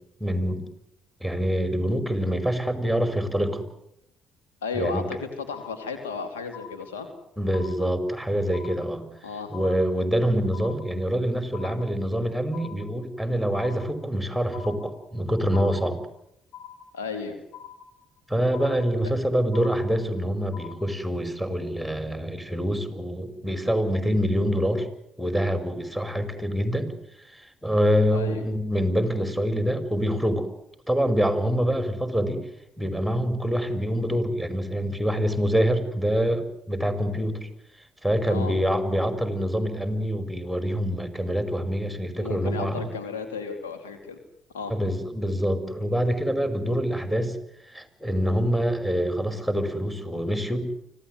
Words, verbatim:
من يعني البنوك اللي ما ينفعش حد يعرف يخترقها. ايوه يعني اعتقد ك- فتح في الحيطه او حاجه زي كده، صح؟ بالظبط حاجة زي كده اه. اه. و- وادالهم النظام، يعني الراجل نفسه اللي عمل النظام الأمني بيقول أنا لو عايز أفكه مش هعرف أفكه من كتر ما هو صعب. ايوه. فبقى المسلسل بقى بتدور أحداثه إن هما بيخشوا ويسرقوا ال- الفلوس، وبيسرقوا مئتين مليون دولار وذهب، وبيسرقوا حاجات كتير جدا آه، ايوه. من البنك الإسرائيلي ده، وبيخرجوا طبعا بيع- هم بقى في الفترة دي بيبقى معاهم كل واحد بيقوم بدوره. يعني مثلا في واحد اسمه زاهر ده بتاع كمبيوتر، فكان اه. بيع- بيعطل النظام الأمني وبيوريهم كاميرات وهمية عشان يفتكروا إن كان هم. بيعطل الكاميرات، ايوه او حاجه كده. اه. بز- بالظبط. وبعد كده بقى بتدور الأحداث إن هم آه، خلاص خدوا الفلوس ومشيوا.